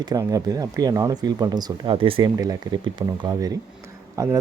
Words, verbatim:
கேட்குறாங்க அப்படின்னு அப்படியே நானும் ஃபீல் பண்ணுறேன்னு சொல்லிட்டு அதே சேம் டைலாக் ரிப்பீட் பண்ணுவோம் காவேரி. அந்த